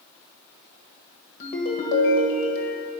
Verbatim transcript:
(no speech)